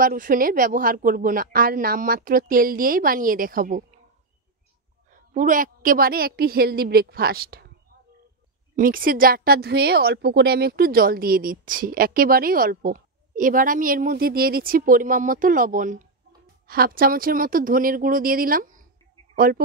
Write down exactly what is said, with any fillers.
রসুনের ব্যবহার করব না, আর নামমাত্র তেল দিয়েই বানিয়ে দেখাবো। পুরো একেবারে একটি হেলদি ব্রেকফাস্ট। মিক্সির জারটা ধুয়ে অল্প করে আমি একটু জল দিয়ে দিচ্ছি, একেবারেই অল্প। এবার আমি এর মধ্যে দিয়ে দিচ্ছি পরিমাণ মতো লবণ, হাফ চামচের মতো ধনের গুঁড়ো দিয়ে দিলাম, অল্প